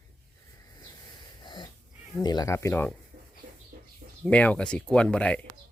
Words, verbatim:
นี่แหละครับพี่น้องแมวกับสีก้วนบ่ได้